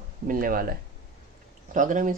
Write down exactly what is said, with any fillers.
मिलने वाला है। तो अगर हम इस